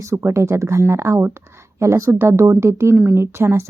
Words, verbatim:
सुकट याच्यात घालणार आहोत. याला सुद्धा दोन ते तीन मिनिट छान असं